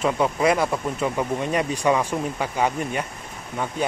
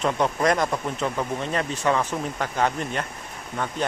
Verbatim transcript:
contoh plan ataupun contoh bunganya bisa langsung minta ke admin ya. Nanti